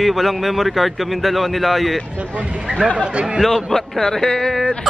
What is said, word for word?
Walang memory card kaming dalawa ni Laye. Lobat na rin.